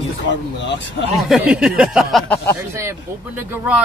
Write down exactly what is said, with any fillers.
The carbon monoxide. Oh, they're saying open the garage.